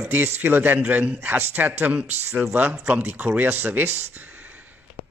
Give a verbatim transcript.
This philodendron Hastatum silva from the Courier service.